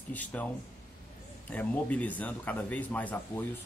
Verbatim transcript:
que estão é, mobilizando cada vez mais apoios